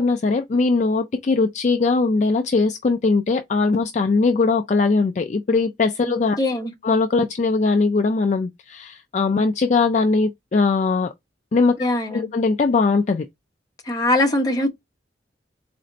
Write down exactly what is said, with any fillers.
ఉన్నా సరే మీ నోటికి రుచిగా ఉండేలా చేసుకొని తింటే ఆల్మోస్ట్ అన్నీ గూడా ఒకలాగే ఉంటాయి. ఇప్పుడు ఈ పెసలు గాని, ఓకే. మొలకలొచ్చినవి గాని గూడా మనం ఆహ్, మంచిగా దాన్ని ఆహ్, నిమ్మకాయ యాహ్! యాహ్! పిండుకొని తింటే బావుంటది. చాలా సంతోషం.